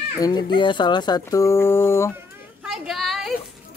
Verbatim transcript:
Ini dia salah satu. Hai guys.